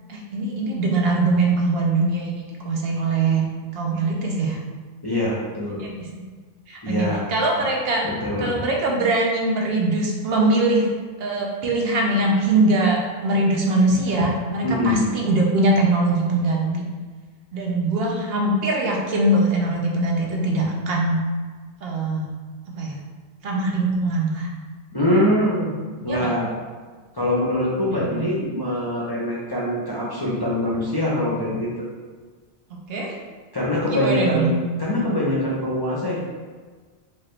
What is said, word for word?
Eh, ini ini dengan argumen bahwa dunia ini dikuasai oleh kaum elitis ya? Iya, betul. Iya nggak sih? Oke, Iya, kalau mereka kalau betul. mereka berani meridus memilih eh, pilihan yang hingga meridus manusia, mereka pasti Mm-mm. udah punya teknologi pengganti. Dan gua hampir yakin bahwa teknologi pengganti itu tidak akan eh, apa ya ramah lingkungan lah. Hmm, Ya nggak? ya, kalau menurutku Mbak Dini meremehkan keabsurdan manusia kalau kayak gitu. Oke, Karena gimana kebanyakan, nih? karena kebanyakan penguasa itu